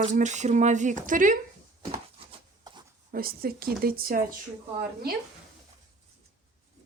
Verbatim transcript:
Розмір фірма Вікторі. Ось такі дитячі гарні.